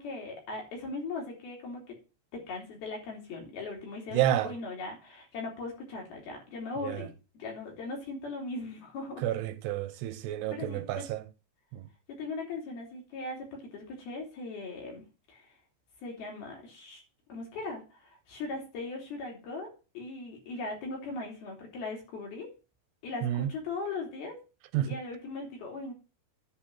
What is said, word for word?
que a- eso mismo hace que como que te canses de la canción y al último dices, Yeah, uy, no, ya, ya no puedo escucharla, ya, ya me yeah, aburrí, ya no, ya no siento lo mismo. correcto. Sí, sí, no, Pero ¿qué me sí, yo, pasa? yo tengo una canción así que hace poquito escuché, se, se llama, Sh- ¿cómo es que era? Should I Stay or Should I Go? Y, y ya la tengo quemadísima porque la descubrí y la Mm. escucho todos los días y al último digo, uy,